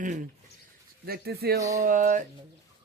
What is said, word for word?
দেখতেছি ও